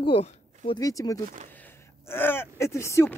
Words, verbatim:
Вот видите, мы тут... Это все